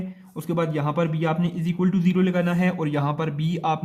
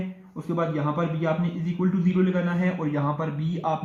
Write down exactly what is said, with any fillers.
उसके बाद यहाँ पर भी आपने इज इक्वल टू जीरो लगाना है और यहाँ पर भी आप